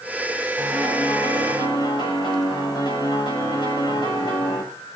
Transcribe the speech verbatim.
(no speech)